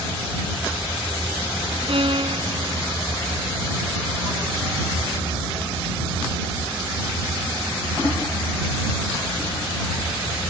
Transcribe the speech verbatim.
(no speech)